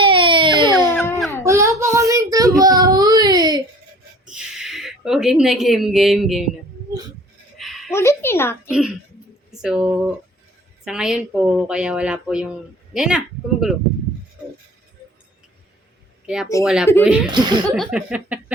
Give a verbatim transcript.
Wala pa kaming trabaho eh. O, game na, game, game, game na. Ulitin natin. So, sa ngayon po, kaya wala po yung... Yan na, kumugulo. Kaya po wala po yung...